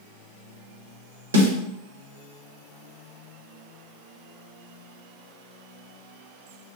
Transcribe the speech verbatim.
(no speech)